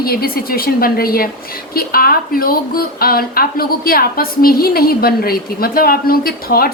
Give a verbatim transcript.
ये भी सिचुएशन बन रही है कि आप लोग आप लोगों की आपस में ही नहीं बन रही थी, मतलब आप लोगों के थॉट